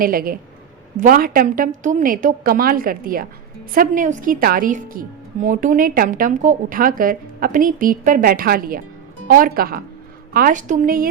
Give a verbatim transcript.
लगे, वाह टमटम, तुमने तो कमाल कर दिया। सब ने उसकी तारीफ की। मोटू ने टमटम को उठाकर अपनी पीठ पर बैठा लिया और कहा, आज तुमने ये